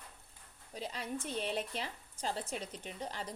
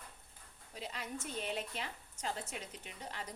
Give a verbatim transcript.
ഒരു അഞ്ച് ഏലക്ക ചതച്ചെടുത്തിട്ടുണ്ട്, അതും